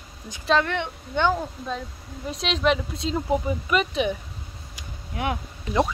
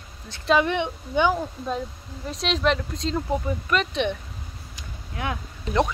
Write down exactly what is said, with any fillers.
Dus ik sta weer wel bij de wc's bij de Piscinepoppen in Putten. Ja. Nog